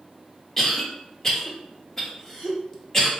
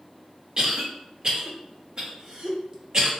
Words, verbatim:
(no speech)